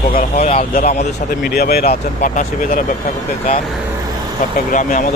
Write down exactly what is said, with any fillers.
উপকার হয়। আর যারা আমাদের সাথে মিডিয়া ভাইরা আছেন, পার্টনারশিপে যারা ব্যবসা করতে চান, চট্টগ্রামে আমাদের